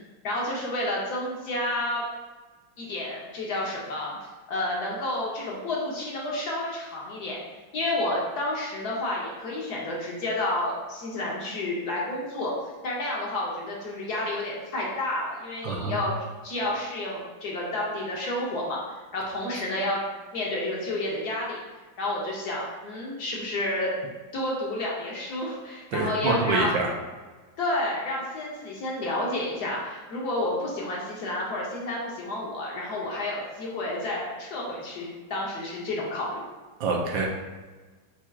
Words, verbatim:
然后就是为了增加一点，这叫什么？呃，能够这种过渡期能够稍微长一点，因为我当时的话也可以选择直接到新西兰去来工作，但是那样的话，我觉得就是压力有点太大了，因为你要嗯既要适应这个当地的生活嘛，然后同时呢要面对这个就业的压力，然后我就想，嗯，是不是多读两年书，然后对，报要让自己。退一下儿。对，让先自己先了解一下，如果我不喜欢新西兰，或者新西兰不喜欢我，然后我还有机会再撤回去，当时是这种考虑。OK。